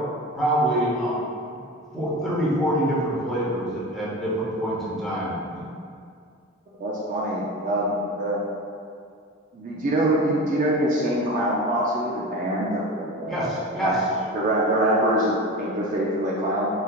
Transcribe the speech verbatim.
probably about for thirty, forty different flavors at, at different points in time. That's funny. Um, the, do you know? Do you know the Insane Clown Posse, the band? Yes, yes. The, the rappers paint their face like clown.